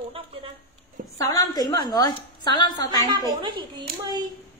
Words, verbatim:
bốn đọc chưa nào? sáu mươi lăm ký mọi người. sáu mươi lăm sáu mươi tám ký. Nó chị Thúy My.